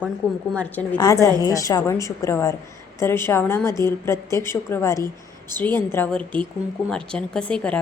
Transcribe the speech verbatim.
पण कुंकुमार्चन विधी आज आहे श्रावण शुक्रवार. तर श्रावणामधील प्रत्येक शुक्रवारी श्रीयंत्रावरती कुंकुमार्चन कसे करावे